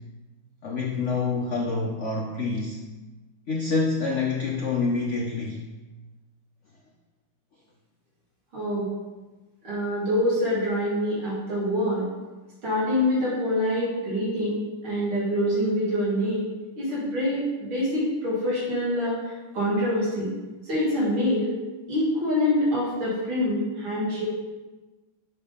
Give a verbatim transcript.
uh, with no hello or please. It sets a negative tone immediately. Oh, uh, those uh, drive me up the wall. Starting with a polite greeting and uh, closing with your name is a bra- basic professional uh, controversy. So it's a male equivalent of the firm handshake.